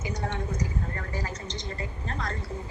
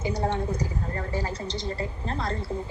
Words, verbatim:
എന്നുള്ളതാണ് കൊടുത്തിരിക്കുന്നത്. അവർ അവരുടെ ലൈഫ് എൻജോയ് ചെയ്യട്ടെ. ഞാൻ മാറി നിൽക്കുന്നു.